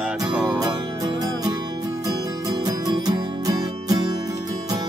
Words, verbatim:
Uh,